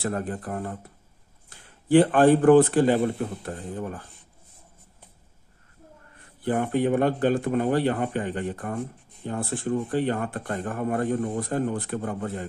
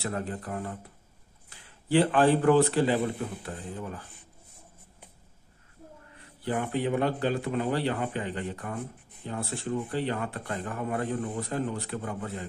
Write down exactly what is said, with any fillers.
चला गया कान आप। ये आईब्रोज के लेवल पे होता है ये वाला, यहाँ पे ये वाला गलत बना हुआ है, यहाँ पे आएगा ये कान, यहाँ से शुरू होकर यहाँ तक आएगा हमारा जो नोज है, नोज के बराबर जाएगा।